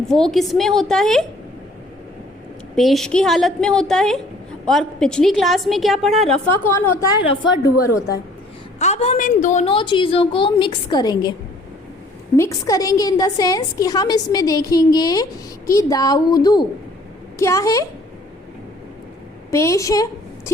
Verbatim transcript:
वो किस में होता है? पेश की हालत में होता है। और पिछली क्लास में क्या पढ़ा? रफ़ा कौन होता है? रफ़ा डूअर होता है। अब हम इन दोनों चीज़ों को मिक्स करेंगे। मिक्स करेंगे इन द सेंस कि हम इसमें देखेंगे कि दाऊदू क्या है? पेश है।